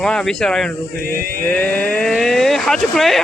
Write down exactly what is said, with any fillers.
Wah, bisa Ryan Ruby. Eh, haju play.